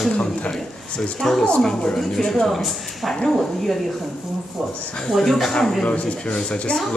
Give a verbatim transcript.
contact. So it's total stranger. 然后呢，我就觉得，反正我的阅历很丰富，我就看着你。